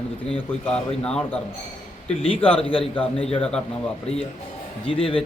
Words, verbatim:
ਦਿੱਤੀਆਂ ਕੋਈ ਕਾਰਵਾਈ ਨਾ ਹੋਣ ਕਾਰਨ ਢਿੱਲੀ ਕਾਰਜਕਾਰੀ ਕਾਰਨ ਇਹ ਜਿਹੜਾ ਘਟਨਾ ਵਾਪਰੀ ਆ, ਜਿਹਦੇ ਵਿੱਚ